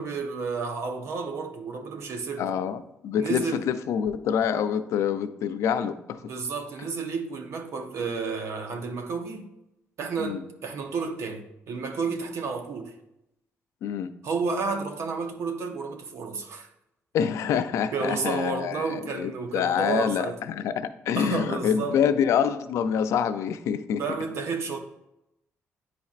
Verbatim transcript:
بيبقى عوضها له برضه وربنا مش هيسيبه. اه، بتلف نزل. تلف وبتراجع او بت- بترجع له. بالظبط، نزل يكوي المكوى آه، عند المكوجي. احنا مم. احنا الدور التاني، المكوجي تحتينا على طول. مم. هو قاعد، رحت انا عملت كل التلج ورميته في قرص. كده وصورناه، وكان وكان حوار تعالى. ساعتها. اه بالظبط. البادي اظلم يا صاحبي. فاهم انت، هيد شوت.